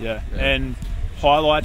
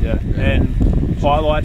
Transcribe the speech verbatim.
Yeah, and highlights.